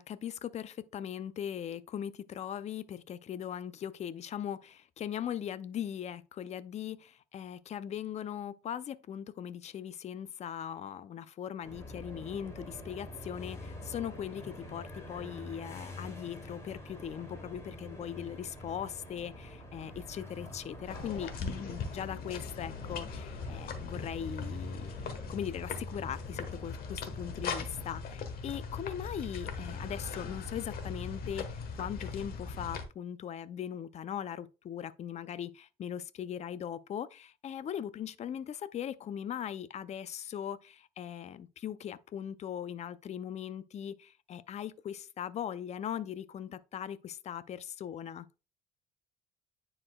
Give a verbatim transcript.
Capisco perfettamente come ti trovi, perché credo anch'io che, diciamo, chiamiamoli addii, ecco, gli addii, ehm, che avvengono quasi appunto, come dicevi, senza una forma di chiarimento, di spiegazione, sono quelli che ti porti poi, ehm, a dietro per più tempo, proprio perché vuoi delle risposte, ehm, eccetera, eccetera. Quindi, mhmm, già da questo, ecco, ehm, vorrei, come dire, rassicurarti sotto que questo punto di vista. E come mai, ehm, adesso non so esattamente quanto tempo fa appunto è avvenuta, no, la rottura, quindi magari me lo spiegherai dopo, ehm, volevo principalmente sapere come mai adesso, ehm, più che appunto in altri momenti, ehm, hai questa voglia, no, di ricontattare questa persona.